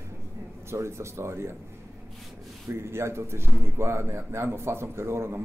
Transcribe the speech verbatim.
Solita storia. Qui gli altri tesini qua ne, ne hanno fatto anche loro una